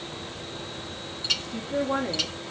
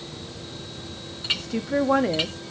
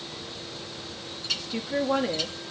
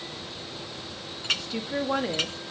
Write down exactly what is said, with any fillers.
Two for one is